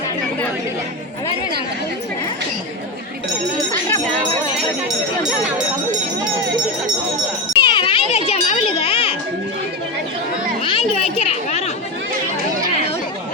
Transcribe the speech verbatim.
வாங்கி வச்சா மவளுதா வாங்கி வைக்கிறேன் வரோம்